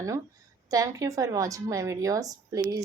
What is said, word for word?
Thank you for watching my videos. Please